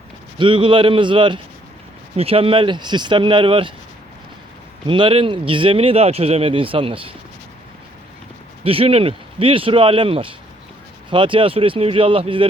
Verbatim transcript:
duygularımız var. Mükemmel sistemler var. Bunların gizemini daha çözemedi insanlar. Düşünün, bir sürü alem var. Fatiha suresinde Yüce Allah bizleri